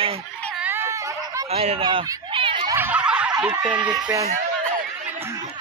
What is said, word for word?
Ay, ada. Big fan, big fan.